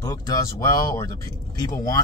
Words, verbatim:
book does well or the pe people want